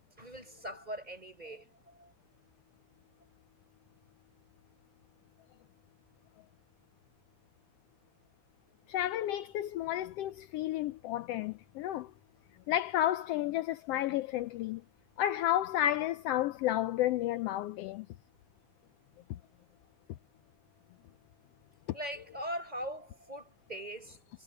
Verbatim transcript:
We will suffer anyway. Travel makes the smallest things feel important, you know, like how strangers smile differently, or how silence sounds louder near mountains. Like, or how food tastes